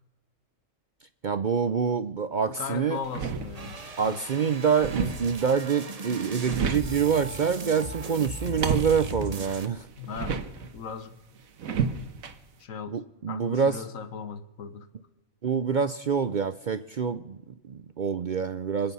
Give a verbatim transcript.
Ya bu bu, bu Gayet aksini doğal aslında yani. aksini iddia iddia ede- edebilecek biri varsa gelsin konuşsun, münazara yapalım yani. Evet. Biraz şey oldu. Bu, bu Farklı düşüncelere biraz sahip olamadık burada. bu biraz şey oldu ya, factual oldu yani biraz